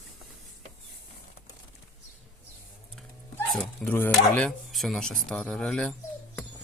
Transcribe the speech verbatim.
Все, друге реле, все наше старе реле.